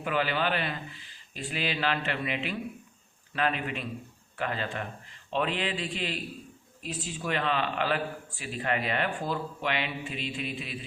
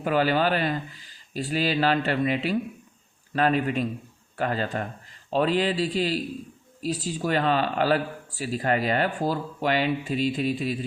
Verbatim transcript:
ऊपर वाले में आ रहे हैं, इसलिए नॉन टर्मिनेटिंग नॉन रिपीटिंग कहा जाता है। और ये देखिए इस चीज़ को यहाँ अलग से दिखाया गया है, four point three three three three